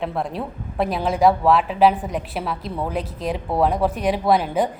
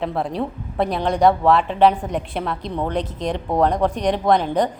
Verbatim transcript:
പറഞ്ഞു. അപ്പം ഞങ്ങളിതാ വാട്ടർ ഡാൻസ് ലക്ഷ്യമാക്കി മുകളിലേക്ക് കയറി പോവാണ്. കുറച്ച് കയറി പോകാനുണ്ട്.